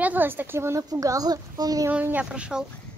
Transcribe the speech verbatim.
Пряталась, так его напугало. Он мимо меня прошел.